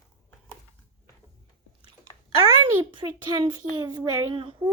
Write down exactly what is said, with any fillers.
Ernie pretends he is wearing a hoodie.